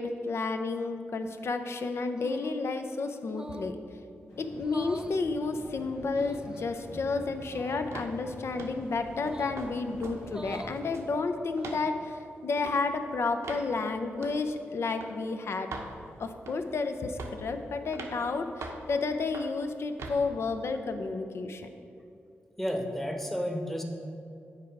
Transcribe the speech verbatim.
planning, construction, and daily life so smoothly. It means they use symbols, gestures, and shared understanding better than we do today. And I don't think that they had a proper language like we had. Of course, there is a script, but I doubt whether they used it for verbal communication. Yes, that's so interesting.